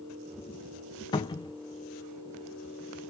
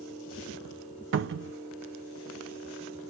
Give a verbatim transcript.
(no speech)